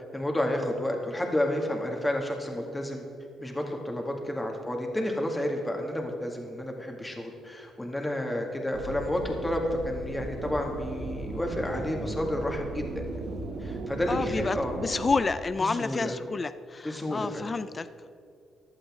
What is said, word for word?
الموضوع هياخد وقت ولحد بقى ما يفهم أنا فعلًا شخص ملتزم، مش باطلب طلبات كده على الفاضي، التاني خلاص عرف بقى إن أنا ملتزم وإن أنا باحب الشغل وإن أنا كده، فلمّا باطلب طلب فكان يعني طبعًا بيوافق عليه بصدر رحب جدًا يعني، فده اللي آه، بيخلّي بيبقى آه، بسهولة، المعاملة فيها بسهولة، سهولة. بسهولة آه، فعلًا. فهمتك.